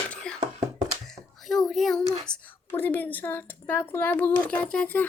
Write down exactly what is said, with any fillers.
Hayır oraya olmaz. Burada bir artık daha kolay bulur. Gel gel gel.